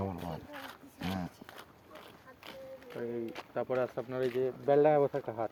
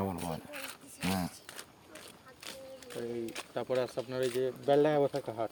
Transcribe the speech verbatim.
তারপরে আছে আপনার এই যে বেলডাঙ্গা বসে একটা হাট,